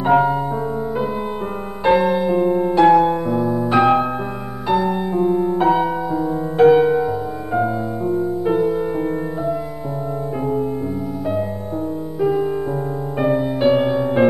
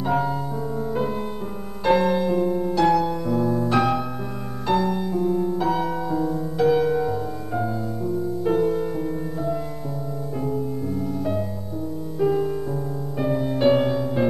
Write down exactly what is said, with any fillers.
(no speech)